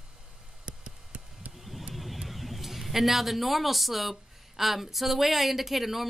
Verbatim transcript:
And now the normal slope, um, so the way I indicate a normal